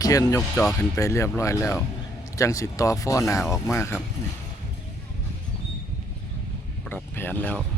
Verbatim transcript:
เคียนยกจอขึ้นไปเรียบร้อยแล้วจังสิต่อฟ้อหน้าออกมาครับปรับแผนแล้ว